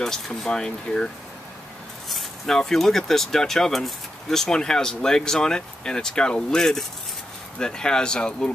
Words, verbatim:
just combined here. Now if you look at this Dutch oven, this one has legs on it and it's got a lid that has a little